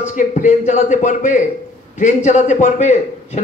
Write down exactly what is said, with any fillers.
আজকে প্লেন চালাতে পারবে, ট্রেন চালাতে পারবে।